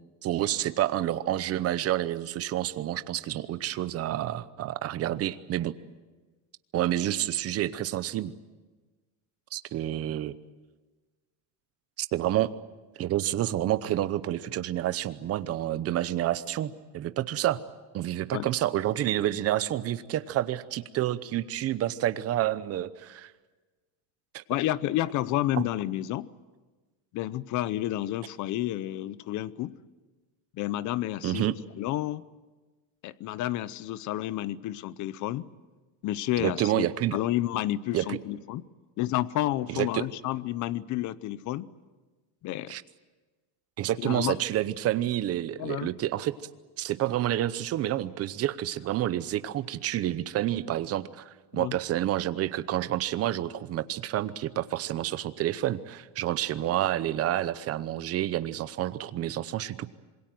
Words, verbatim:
Pour eux, c'est pas un de leurs enjeux majeurs, les réseaux sociaux en ce moment. Je pense qu'ils ont autre chose à, à, à regarder. Mais bon. Ouais, mais juste ce sujet est très sensible parce que c'était vraiment, les réseaux sociaux sont vraiment très dangereux pour les futures générations. Moi, dans, de ma génération, il n'y avait pas tout ça. On vivait pas Ouais. comme ça. Aujourd'hui, les nouvelles générations vivent qu'à travers TikTok, YouTube, Instagram. euh, Ouais, il y a, que- il y a qu'à voir même dans les maisons. Ben, vous pouvez arriver dans un foyer, euh, vous trouvez un couple. Ben, madame est assise au mhm. salon. eh, Madame est assise au salon, il manipule son téléphone. Monsieur est assis Exactement. Il y a plus au de, salon, il manipule il y a son plus, téléphone. Les enfants sont dans une exact, chambre, ils manipulent leur téléphone. Ben, exactement. Ça finalement, tue la vie de famille. Les, les- voilà. le té- en fait, c'est pas vraiment les réseaux sociaux, mais là, on peut se dire que c'est vraiment les écrans qui tuent les vies de famille. Par exemple, moi, Mm. personnellement, j'aimerais que quand je rentre chez moi, je retrouve ma petite femme qui est pas forcément sur son téléphone. Je rentre chez moi, elle est là, elle a fait à manger, il y a mes enfants, je retrouve mes enfants, je suis tout.